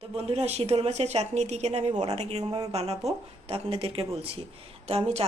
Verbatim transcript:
তো বন্ধুরা, শীতল মাছের চাটনি দিয়ে না আমি বড়াটা কীরকমভাবে বানাবো তো আপনাদেরকে বলছি। তো আমি